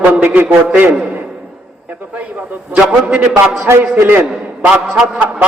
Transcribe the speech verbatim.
বন্দেগী করতেন। যখন তিনি বাদশাহী ছিলেন, বাদশাহ